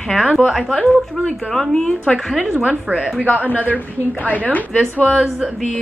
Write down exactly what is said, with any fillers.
hand, but I thought it looked really good on me, so I kind of just went for it. We got another pink item. This was the